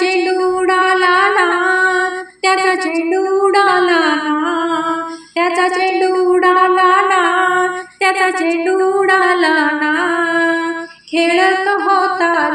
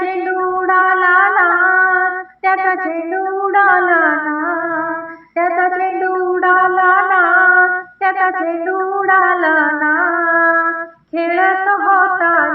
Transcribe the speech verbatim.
चेंडू उडाला ना, त्याचा चेंडू उडाला ना, त्याचा चेंडू उडाला ना, त्याचा चेंडू उडाला ना, खेळत होता